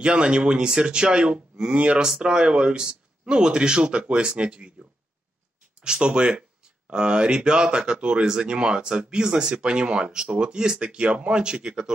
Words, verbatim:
Я на него не серчаю, не расстраиваюсь. Ну вот решил такое снять видео. Чтобы э, ребята, которые занимаются в бизнесе, понимали, что вот есть такие обманщики, которые...